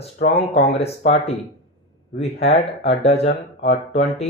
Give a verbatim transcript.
strong Congress party, we had a dozen or twenty